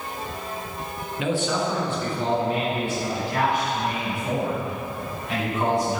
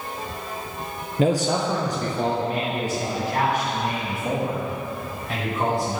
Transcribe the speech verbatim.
No sufferings befall the man who is not attached to name and form, and who calls